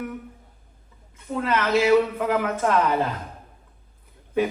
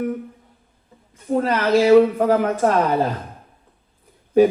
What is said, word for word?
funa ke umfaka amacala